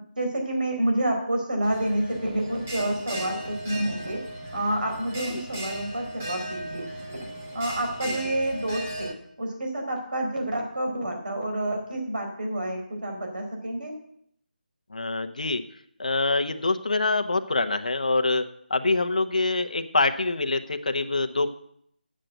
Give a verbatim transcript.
जैसे कि मैं मुझे आपको सलाह देने से पहले कुछ अ, सवाल पूछने होंगे। अ, आप मुझे उन सवालों का जवाब दीजिए। अ, आपका जो ये दोस्त है, उसके साथ आपका झगड़ा कब हुआ था और अ, किस बात पे हुआ है? कुछ आप बता सकेंगे? अ, जी। अ, ये दोस्त मेरा बहुत पुराना है और अभी हम लोग ये एक पार्टी में मिले थे करीब दो